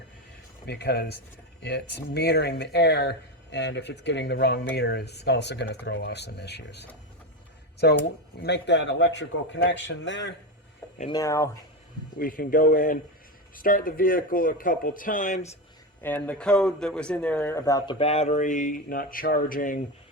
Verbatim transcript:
because it's metering the air, and if it's getting the wrong meter, it's also going to throw off some issues. So make that electrical connection there, and now we can go in, start the vehicle a couple times, and the code that was in there about the battery not charging